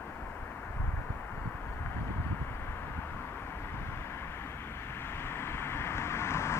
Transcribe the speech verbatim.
(no speech)